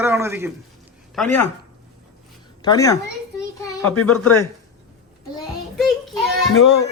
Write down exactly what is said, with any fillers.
കാണുമായിരിക്കും. Tanya Tanya happy birthday. No